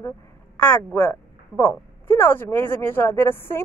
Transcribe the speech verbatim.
Água. Bom, final de mês a minha geladeira sempre